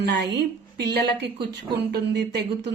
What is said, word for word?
ఉన్నాయి. పిల్లలకి కుచ్చుకుంటుంది, తెగుతుంది